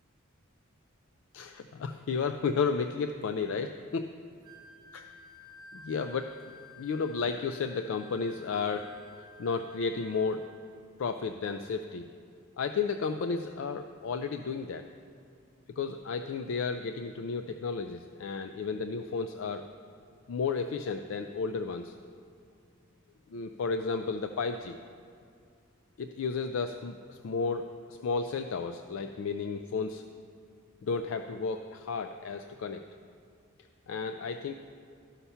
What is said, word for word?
you are you are making it funny, right? Yeah, but you know, like you said, the companies are not creating more profit than safety. I think the companies are already doing that because I think they are getting into new technologies, and even the new phones are more efficient than older ones. Mm, For example, the five G. It uses the sm- more small cell towers, like meaning phones don't have to work hard as to connect. And I think